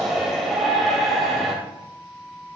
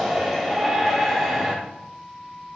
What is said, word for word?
(no speech)